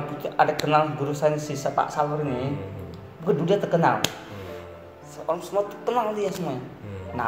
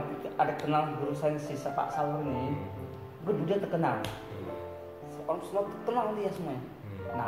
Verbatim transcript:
ada kenal guru sains sisa Pak Salur ini, begitu dia terkenal, orang semua kenal dia semuanya. Nah